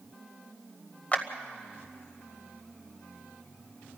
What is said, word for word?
(no speech)